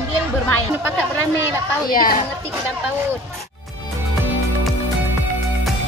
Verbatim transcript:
Dia bermain. Pakai berame, tak tahu. Kita mengerti, kita tahu.